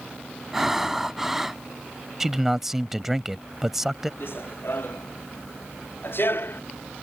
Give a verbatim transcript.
She did not seem to drink it, but sucked it.